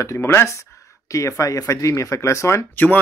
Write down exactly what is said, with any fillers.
lima belas. Okay, F I, F I Dream, F I Class one. Cuma